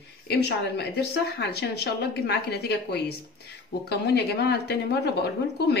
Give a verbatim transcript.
امشوا على المقادير صح علشان ان شاء الله تجيب معاكي نتيجه كويسه. والكمون يا جماعه لتاني مره بقوله لكم